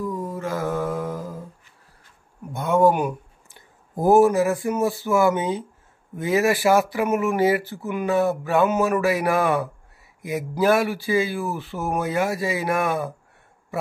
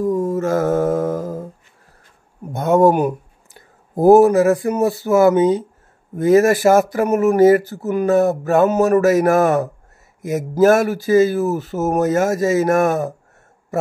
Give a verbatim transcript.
భావము. ఓ నరసింహస్వామి, వేదశాస్త్రములు నేర్చుకున్న బ్రాహ్మణుడైనా, యజ్ఞాలు చేయు సోమయాజైనా,